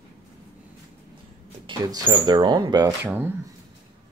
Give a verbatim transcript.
The kids have their own bathroom.